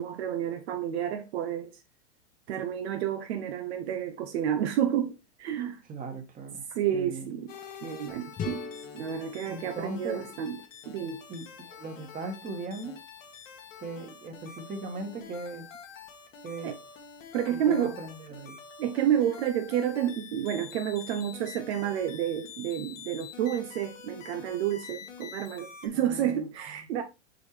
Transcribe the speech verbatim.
reuniones familiares, pues termino yo generalmente cocinando. Claro, claro. Qué Sí, bien. sí. Eh, bueno, la verdad que, que he aprendido Entonces, bastante. Dime. y, y lo que estás estudiando, que específicamente, que, que, Eh, Porque es que me, puedes gu- aprender de ahí. es que me gusta, yo quiero, ten- bueno, es que me gusta mucho ese tema de, de, de, de los dulces, me encanta el dulce, comérmelo. Entonces, Mm, na-